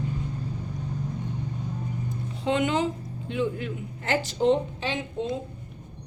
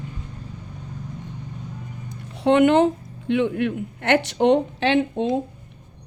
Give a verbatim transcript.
Honolulu, H O N O